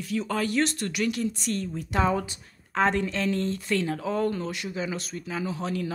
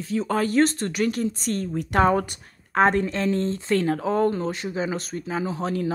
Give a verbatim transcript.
If you are used to drinking tea without adding anything at all, no sugar, no sweetener, no honey, no